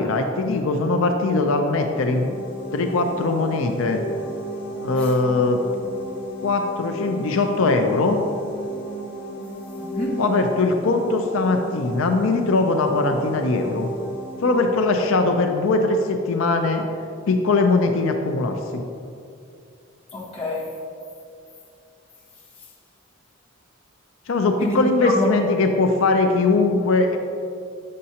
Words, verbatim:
E ti dico, sono partito dal mettere tre quattro monete, eh, quattro, cinque, diciotto euro. Ho aperto il conto stamattina, mi ritrovo una quarantina di euro, solo perché ho lasciato per due o tre settimane piccole monetine accumularsi. Ok. Diciamo, sono piccoli investimenti che può fare chiunque